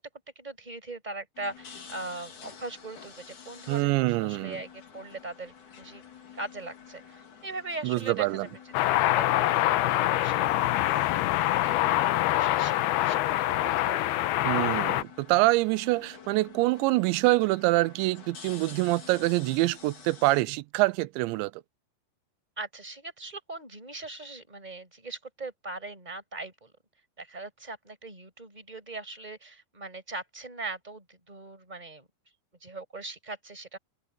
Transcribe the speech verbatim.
করতে, করতে কিন্তু ধীরে, ধীরে তারা একটা আ অভ্যাস গড়ে তুলবে যে কোন ধরনের প্রশ্ন আসলে হুম, এআই কে করলে তাদের বেশি কাজে লাগছে। এভাবেই আসলে বুঝতে দেখা পারলাম। যাবে যে তাদের মধ্যে কমিউনিকেশন গুলো আসলে শেখার বিষয়গুলো তৈরি হবে। হুম, তো তারা এই বিষয়ে মানে কোন, কোন বিষয়গুলো তারা আরকি এই কৃত্রিম বুদ্ধিমত্তার কাছে জিজ্ঞেস করতে পারে শিক্ষার ক্ষেত্রে মূলত? আচ্ছা, সেক্ষেত্রে আসলে কোন জিনিস আসলে সে মানে জিজ্ঞেস করতে পারে না তাই বলুন। দেখা যাচ্ছে আপনি একটা YouTube ভিডিও দিয়ে আসলে মানে চাচ্ছেন না এত দি দূর মানে যেভাবে করে শিখাচ্ছে সেটা